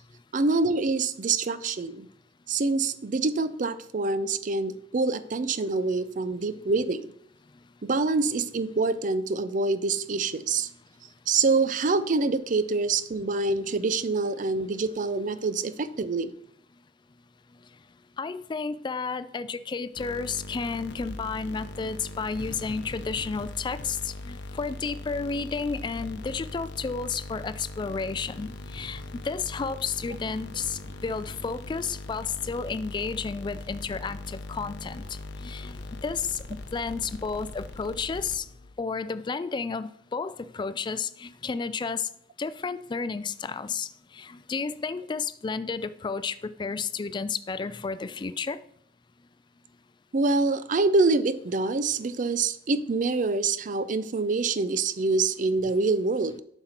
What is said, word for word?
Another is distraction, since digital platforms can pull attention away from deep reading. Balance is important to avoid these issues. So, how can educators combine traditional and digital methods effectively? I think that educators can combine methods by using traditional texts for deeper reading and digital tools for exploration. This helps students build focus while still engaging with interactive content. This blends both approaches, or the blending of both approaches can address different learning styles. Do you think this blended approach prepares students better for the future? Well, I believe it does because it mirrors how information is used in the real world.